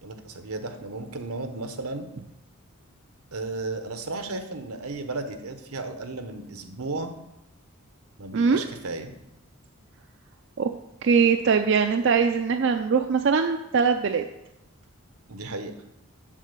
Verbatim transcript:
ثلاث أسابيع ده احنا ممكن نقعد مثلا. آه، أنا الصراحة شايف إن أي بلد يتقعد فيها أقل من أسبوع ما بيبقاش امم كفاية. اوكي طيب، يعني انت عايز ان احنا نروح مثلا ثلاث بلاد. دي حقيقة.